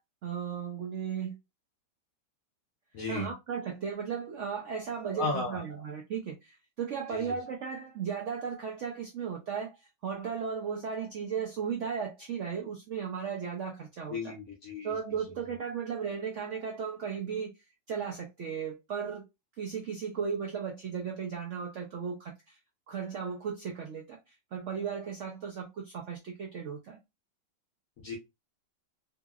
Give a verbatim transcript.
अ, गुने हाँ, जी। आप कर सकते हैं मतलब अ, ऐसा हाँ, बजट हाँ, होता हाँ, है हाँ। हमारा, ठीक है? तो क्या जी, जी, परिवार जी। के साथ ज़्यादातर खर्चा किसमें होता है? होटल और वो सारी चीज़ें, सुविधाएँ अच्छी रहे, उसमें हमारा ज़्यादा खर्चा होता है। जी, जी, तो जी, जी, दोस्तों के जी। साथ मतलब रहने-खाने का तो हम कहीं भी चला सकते हैं, पर किसी-किसी को ही मतलब अच्छी जगह पे जाना होता है, तो वो खर्च खर्चा वो खुद से कर लेता है। पर परिवार के साथ तो सब कुछ सोफिस्टिकेटेड होता है। जी।